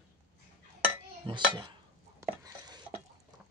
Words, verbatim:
Nasıl?